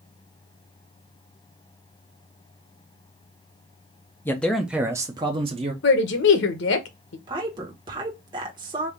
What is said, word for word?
Yet there in Paris, the problems of your... Where did you meet her, Dick? Piper, pipe that song.